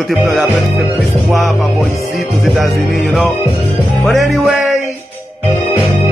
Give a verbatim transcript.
Te pleur après tu fais plus poids par rapport ici aux États-Unis, you know. But anyway.